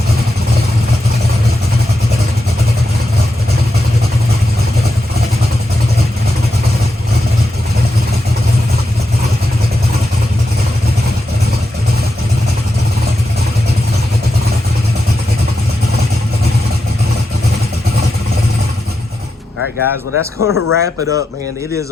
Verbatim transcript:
All right, guys, well, that's going to wrap it up, man. It is